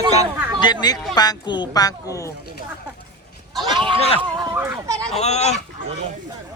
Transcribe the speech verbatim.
เย็นนี้ปางกูปางกู